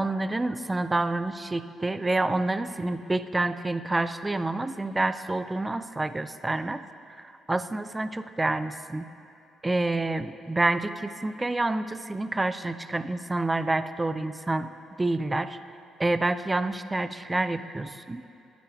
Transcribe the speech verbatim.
Onların sana davranış şekli veya onların senin beklentilerini karşılayamama senin değersiz olduğunu asla göstermez. Aslında sen çok değerlisin. Eee, bence kesinlikle yalnızca senin karşına çıkan insanlar belki doğru insan değiller. Eee, belki yanlış tercihler yapıyorsun.